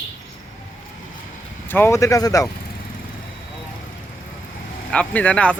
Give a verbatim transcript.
সভাপতির কাছে দাও, আপনি জানেন